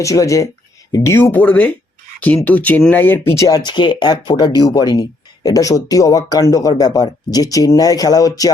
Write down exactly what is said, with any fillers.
ছিল যে ডিউ পড়বে, কিন্তু চেন্নাইয়ের পিচে আজকে এক ফোঁটা ডিউ পড়েনি। এটা সত্যি অবাক কাণ্ডকর ব্যাপার যে চেন্নাইয়ে খেলা হচ্ছে